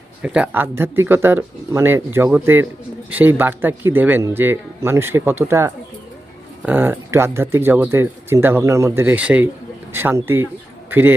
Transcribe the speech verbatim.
একটা আধ্যাত্মিকতার মানে জগতের সেই বার্তা কি দেবেন, যে মানুষকে কতটা একটু আধ্যাত্মিক জগতের চিন্তাভাবনার মধ্যে সেই শান্তি ফিরে